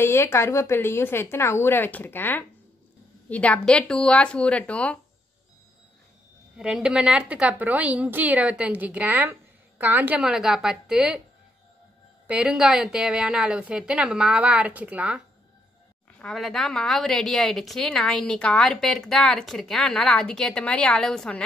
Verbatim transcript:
இதையே கருவேப்பிலையும் சேர்த்து நான் ஊற வச்சுருக்கேன். இது அப்படியே டூ ஹவர்ஸ் ஊறட்டும். ரெண்டு மணி நேரத்துக்கு அப்புறம் இஞ்சி இருபத்தஞ்சி கிராம், காஞ்ச மிளகா பத்து, பெருங்காயம் தேவையான அளவு சேர்த்து நம்ம மாவாக அரைச்சிக்கலாம். அவ்வளோதான், மாவு ரெடி ஆகிடுச்சு. நான் இன்றைக்கி ஆறு பேருக்கு தான் அரைச்சிருக்கேன், அதனால் அதுக்கேற்ற மாதிரி அளவு சொன்னேன்.